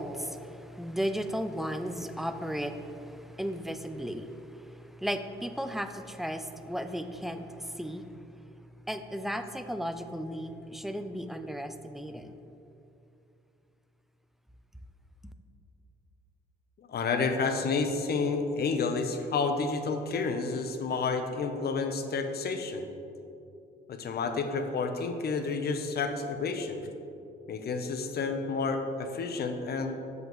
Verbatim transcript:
Digital ones operate invisibly. Like people have to trust what they can't see, and that psychological leap shouldn't be underestimated. Another fascinating angle is how digital currencies might influence taxation. Automatic reporting could reduce tax evasion, making system more efficient and